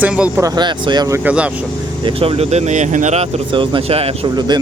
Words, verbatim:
Символ прогресу, я вже казав, що якщо в людини є генератор, це означає, що в людини